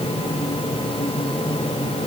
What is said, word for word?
(no speech)